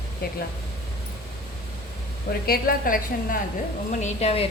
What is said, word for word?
கேட்கலாம். ஒரு catalogue collection தான் அது. ரொம்ப நீட்டாகவே